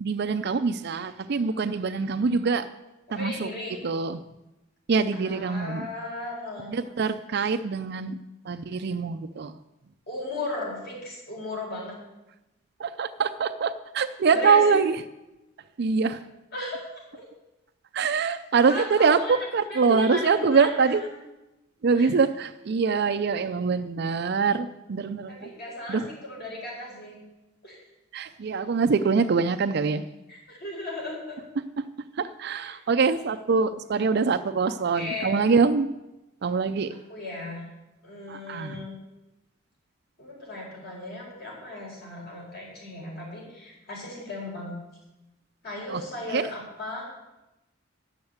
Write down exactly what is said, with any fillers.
Di badan kamu bisa, tapi bukan di badan kamu juga termasuk gitu. Ya di diri kamu. Dia terkait dengan uh, dirimu gitu. Dia tahu lagi. Iya. Harusnya tadi aku cut loh, harusnya aku bilang tadi nggak bisa. Iya iya emang benar, benar. Tapi nggak salah sih clue dari kakak sih. Iya aku ngasih clue-nya kebanyakan kali ya. Oke satu skornya udah satu kosong. Okay. Kamu lagi dong, kamu lagi. Aku ya. Hmm. Ini pertanyaan-pertanyaannya mungkin apa ya sangat receh ya, tapi pasti sih gampang. Sayur sayur okay. apa